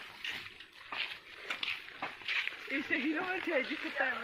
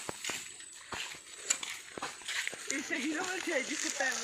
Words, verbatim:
Y seguido porque allí se está